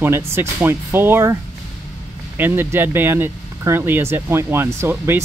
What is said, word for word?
one at six point four, and the deadband currently is at zero point one. So basically